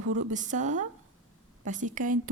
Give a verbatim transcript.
huruf besar, pastikan